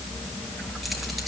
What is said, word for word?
(no speech)